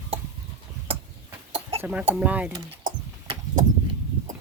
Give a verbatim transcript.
สมาคำลายเด้อ